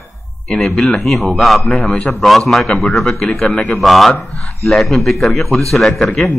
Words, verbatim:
Enable नहीं होगा। आपने हमेशा ब्राउज माय कंप्यूटर पे क्लिक करने के बाद लेट मी पिक करके खुद ही सिलेक्ट करके